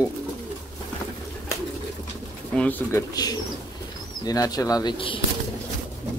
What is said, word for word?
un zgârci din acela vechi.